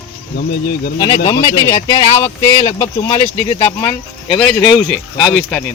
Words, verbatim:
ગમે જેવી ગરમી અને ગમે તેવી અત્યારે આ વખતે લગભગ ચુમ્માલીસ ડિગ્રી તાપમાન એવરેજ રહ્યું છે આ વિસ્તારની